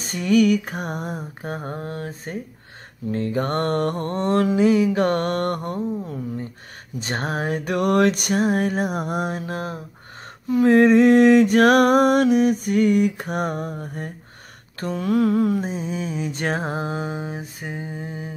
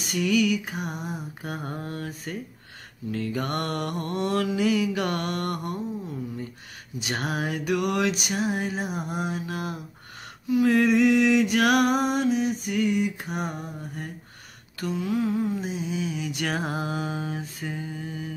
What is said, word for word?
सीखा कहाँ से, निगाहों निगाहों में जादू चलाना मेरी जान सीखा है तुमने जहाँ से।